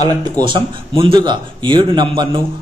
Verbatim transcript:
అలాంటి కోసం ముందుగా ఏడు నంబర్ను